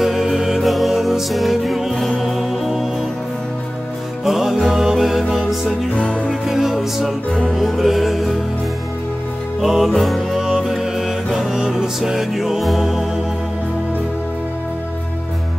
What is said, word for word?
al Señor, alaben al Señor que alza al pobre, alaben al Señor.